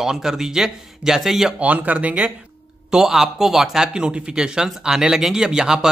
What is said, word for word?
On कर दीजिए। जैसे ये ऑन कर देंगे तो आपको व्हाट्सएप की नोटिफिकेशंस आने लगेंगी। अब यहां पर